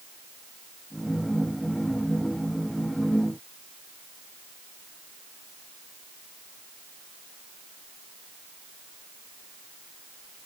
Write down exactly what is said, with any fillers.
(no speech)